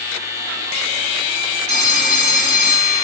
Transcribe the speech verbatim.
(no speech)